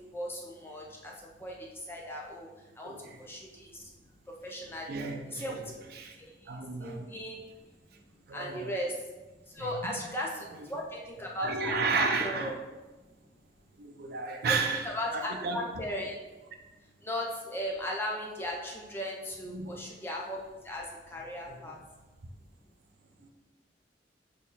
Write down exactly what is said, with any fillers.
ball so much. At some point, they decide that, oh, I want to pursue this professionally. The same with uh, singing and the rest. So, as regards to this, what do you think about African what do you think about African parents not um, allowing their children to pursue their hobbies as a career path?